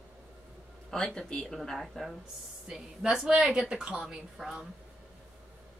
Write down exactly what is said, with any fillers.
I like the beat in the back though. Same. That's where I get the calming from.